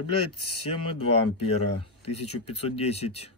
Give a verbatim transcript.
Потребляет семь и два ампера, тысяча пятьсот десять